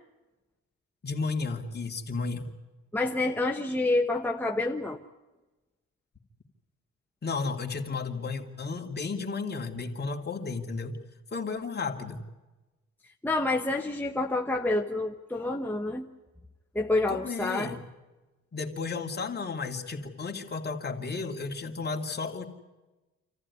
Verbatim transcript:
De manhã, isso, de manhã. Mas né, antes de cortar o cabelo, não. Não, não, eu tinha tomado banho an- bem de manhã, bem quando eu acordei, entendeu? Foi um banho rápido. Não, mas antes de cortar o cabelo, tu não tomou não, né? Depois de almoçar. Tomei. Depois de almoçar, não, mas, tipo, antes de cortar o cabelo, eu tinha tomado só o